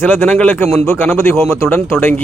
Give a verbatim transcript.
சில தினங்களுக்கு முன்பு கணபதி ஹோமத்துடன் தொடங்கி